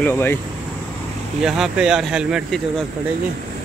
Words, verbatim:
लो भाई, यहाँ पे यार हेलमेट की ज़रूरत पड़ेगी।